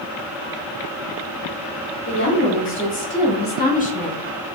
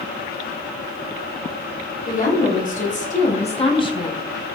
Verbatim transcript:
The young woman stood still in astonishment.